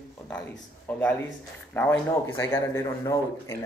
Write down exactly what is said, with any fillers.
Odalis. Odalis. Now I know because I got a little note and